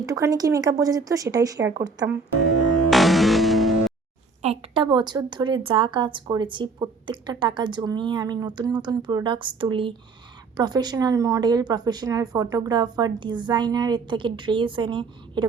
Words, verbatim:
একটুখানি কি মেকআপ বোঝা যেত সেটাই শেয়ার করতাম। একটা বছর ধরে যা কাজ করেছি প্রত্যেকটা টাকা জমিয়ে আমি নতুন নতুন প্রোডাক্টস তুলি, professional model, professional photographer, designer, এর থেকে ড্রেস এনে এরকম